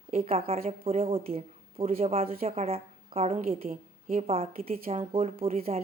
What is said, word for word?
एक आकाराच्या पुऱ्या होतील. पुरीच्या बाजूच्या काड्या काढून घेते. हे पहा किती छान गोल पुरी झाली